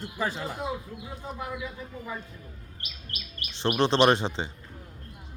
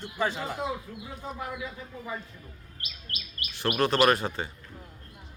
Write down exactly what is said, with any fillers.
সুব্রত বারের সাথে